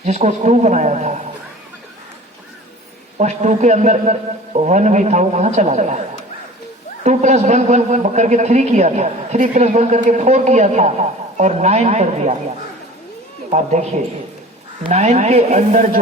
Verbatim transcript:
जिसको स्टू बनाया था, उस टू के अंदर वन भी था, वो कहां चला गया? टू प्लस वन वन करके थ्री किया था, थ्री प्लस वन करके फोर किया था और नाइन कर दिया। आप देखिए नाइन के अंदर जो